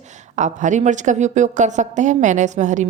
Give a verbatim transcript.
आप हरी मिर्च का भी उपयोग कर सकते हैं। मैंने इसमें हरी